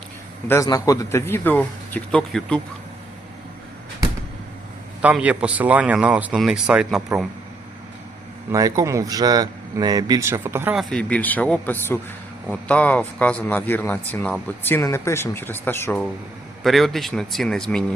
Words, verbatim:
де знаходите відео, TikTok, YouTube. Там є посилання на основний сайт Напром, на якому вже не більше фотографій, більше опису та вказана вірна ціна. Бо ціни не пишемо через те, що періодично ціни змінюються.